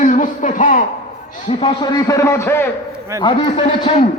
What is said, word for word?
মুস্তাফা শিফা শরীফের মাঝে হাদিস এনেছেন